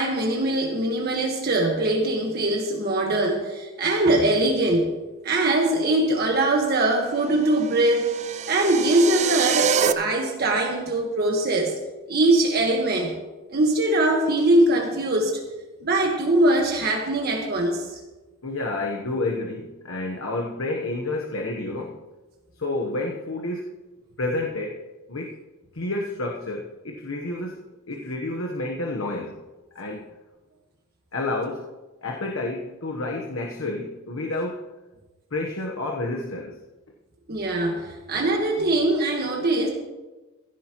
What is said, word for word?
Minimal, minimalist plating feels modern and elegant as it allows the food to breathe and gives us eyes time to process each element instead of feeling confused by too much happening at once. Yeah, I do agree. And our brain enjoys clarity, you know. So when food is presented with clear structure, it reduces it reduces mental noise and allows appetite to rise naturally without pressure or resistance. Yeah, another thing I noticed